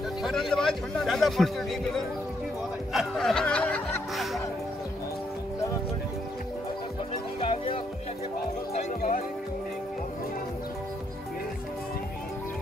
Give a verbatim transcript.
ज्यादा पढ़ते नहीं